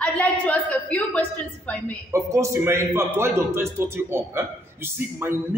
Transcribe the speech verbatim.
I'd like to ask a few questions if I may. Of course you may. In fact, while Doctor S taught you on, eh? You see, my name